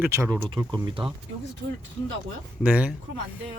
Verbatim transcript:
차로로 돌 겁니다. 여기서 돌 돈다고요? 네. 그럼 안 돼요.